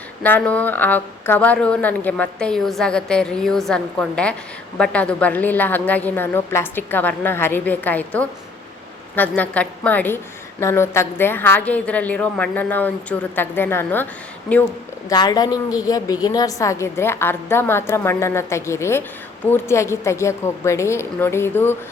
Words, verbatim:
ನಾನು ಆ ಕವರು ನನಗೆ ಮತ್ತೆ ಯೂಸ್ ಆಗುತ್ತೆ ರಿಯೂಸ್ ಅಂದ್ಕೊಂಡೆ, ಬಟ್ ಅದು ಬರಲಿಲ್ಲ. ಹಾಗಾಗಿ ನಾನು ಪ್ಲಾಸ್ಟಿಕ್ ಕವರ್ನ ಹರಿಬೇಕಾಯಿತು. ಅದನ್ನ ಕಟ್ ಮಾಡಿ ನಾನು ತೆಗ್ದೆ. ಹಾಗೆ ಇದರಲ್ಲಿರೋ ಮಣ್ಣನ್ನು ಒಂಚೂರು ತೆಗ್ದೆ ನಾನು. ನೀವು ಗಾರ್ಡನಿಂಗಿಗೆ ಬಿಗಿನರ್ಸ್ ಆಗಿದ್ದರೆ ಅರ್ಧ ಮಾತ್ರ ಮಣ್ಣನ್ನು ತೆಗೀರಿ, ಪೂರ್ತಿಯಾಗಿ ತೆಗಿಯೋಕ್ಕೆ ಹೋಗಬೇಡಿ. ನೋಡಿ, ಇದು